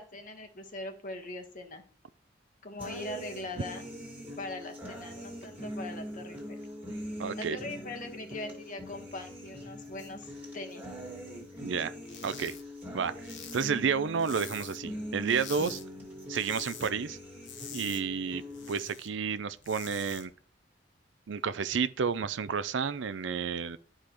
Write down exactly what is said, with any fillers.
cena en el crucero por el río Sena, como ir arreglada para la cena, no tanto para la Torre Eiffel. Okay. La Torre Eiffel definitivamente iría con pants y unos buenos tenis. Ya, yeah. Ok, va. Entonces el día uno lo dejamos así. El día dos seguimos en París y pues aquí nos ponen un cafecito más un croissant en el